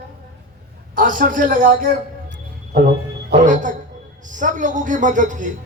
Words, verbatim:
आसर से लगा के हेलो हेलो तक सब लोगों की मदद की।